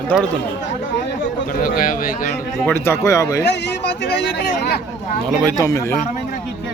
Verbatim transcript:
ఎంత ఆడుతుంది? ఒకటి తక్కువ యాభై, నలభై తొమ్మిది.